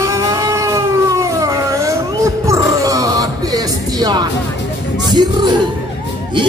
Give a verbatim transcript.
Mupra Destian Sirru